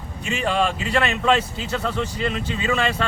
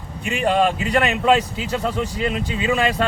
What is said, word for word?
గిరి గిరిజన employees teachers association నుంచి Veerunayak sir